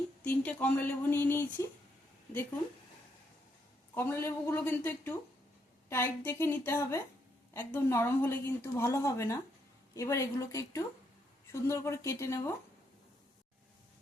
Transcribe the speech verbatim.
তিনটে কমলা লেবু নিয়ে নিয়েছি। দেখুন কমলা লেবুগুলো কিন্তু একটু টাইট দেখে নিতে হবে, একদম নরম হলে কিন্তু ভালো হবে না। এবার এগুলোকে একটু সুন্দর করে কেটে নেব।